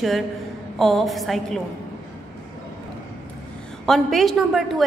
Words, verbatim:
of cyclone. On page number two